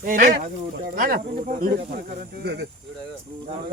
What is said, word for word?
ఏ